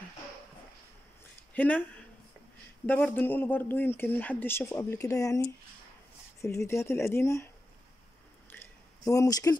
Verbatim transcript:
هنا ده برضو نقوله برضو يمكن محدش شافه قبل كده يعني في الفيديوهات القديمة. هو مشكلة